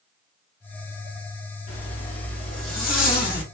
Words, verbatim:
(no speech)